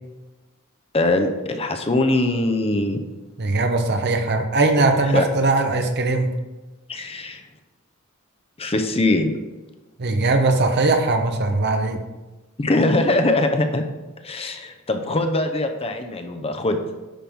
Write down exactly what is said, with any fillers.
آه، الحسوني. الإجابة الصحيحة. أين تم اختراع الآيس كريم؟ في الصين. إجابة صحيحة، ما شاء الله عليك. طب خد بقى دي بتاع علم علوم بقى، خد.